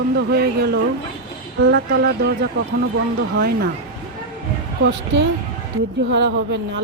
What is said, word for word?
বন্ধ হয়ে গেল, আল্লাহ তাআলার দরজা কখনো বন্ধ হয় না। কষ্টে ধৈর্য হারা হবেন না।